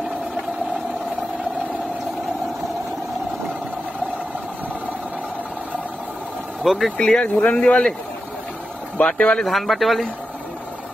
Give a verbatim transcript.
हो गए क्लियर झुरंदी वाले बाटे वाले धान बाटे वाले।